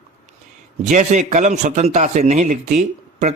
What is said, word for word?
जैसे कलम स्वतंत्रता से नहीं लिखती,